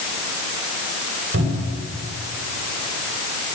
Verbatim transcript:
(no speech)